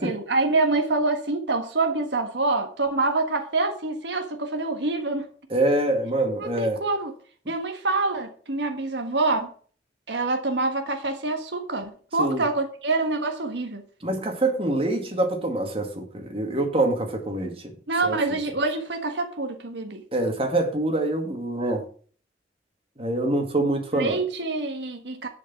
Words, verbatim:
Sim. Aí minha mãe falou assim, então, sua bisavó tomava café assim, sem açúcar. Eu falei, horrível, né? É, mano, Não tem é. como. Minha mãe fala que minha bisavó, ela tomava café sem açúcar. Como que ela Sim. conseguia? Era um negócio horrível. Mas café com leite dá pra tomar sem açúcar. Eu, eu tomo café com leite Não, sem mas hoje, açúcar. hoje foi café puro que eu bebi. É, café puro aí eu, não. Aí eu não sou muito fã, não. Leite e, e